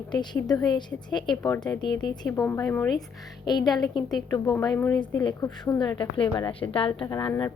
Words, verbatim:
এটাই সিদ্ধ হয়ে এসেছে। এ পর্যায়ে দিয়ে দিয়েছি বোম্বাই মরিচ। এই ডালে কিন্তু একটু বোম্বাই মরিচ দিলে খুব সুন্দর একটা ফ্লেভার আসে। ডালটা রান্নার